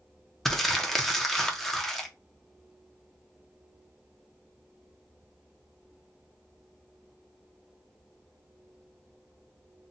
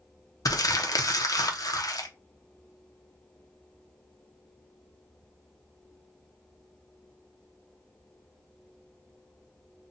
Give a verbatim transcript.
(no speech)